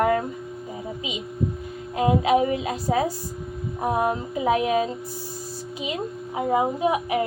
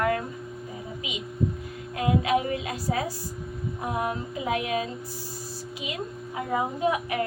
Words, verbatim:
therapy. And I will assess um, client's skin around the area